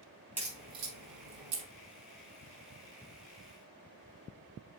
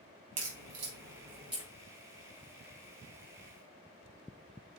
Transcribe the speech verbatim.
(no speech)